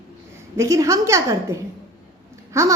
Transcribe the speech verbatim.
लेकिन हम क्या करते हैं, हम